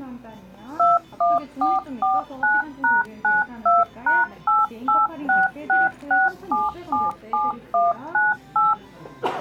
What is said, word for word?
원단이요. 앞쪽에 주먹 좀 있어서 시간 좀 걸리는데 괜찮으실까요? 네. 개인 커플링 같이 해드렸고요. 삼천육백 원 결제해드릴게요.